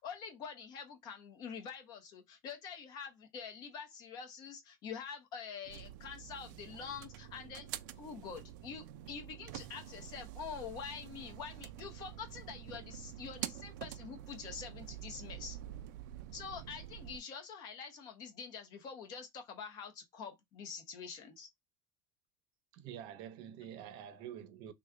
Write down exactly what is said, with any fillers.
only God in heaven can revive us. So they will tell you have uh, liver cirrhosis, you have uh, cancer of the lungs, and then oh God, you you begin to ask yourself, oh why me, why me? You've forgotten that you are the you are the same person who put yourself into this mess. So I think you should also highlight some of these dangers before we just talk about how to cope these situations. Yeah, definitely. I, I agree with you.